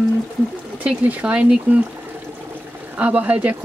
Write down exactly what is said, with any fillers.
täglich reinigen, aber halt der